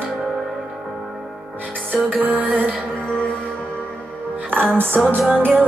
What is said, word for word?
So good. I'm so drunk.